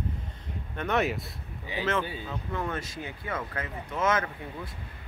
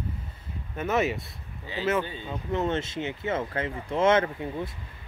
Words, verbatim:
Não é nóis? Vamos, é comer, vamos comer um lanchinho aqui, ó. O Caio Vitória, pra quem gosta.